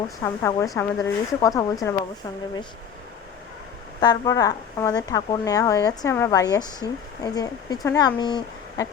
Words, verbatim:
ঠাকুরের সামনে দাঁড়িয়ে রয়েছে, কথা বলছে না বাবুর সঙ্গে বেশ। তারপর আমাদের ঠাকুর নেওয়া হয়ে গেছে, আমরা বাড়ি আসছি। এই যে পিছনে আমি